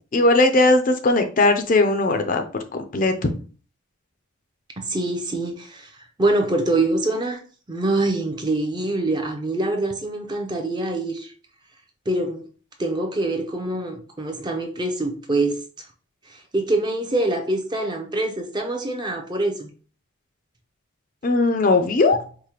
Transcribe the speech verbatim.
Igual la idea es desconectarse uno, ¿verdad? Por completo. Sí, sí. Bueno, Puerto Viejo suena muy increíble. A mí la verdad sí me encantaría ir, pero tengo que ver cómo, cómo está mi presupuesto. ¿Y qué me dice de la fiesta de la empresa? ¿Está emocionada por eso? Mm, ¿Novio?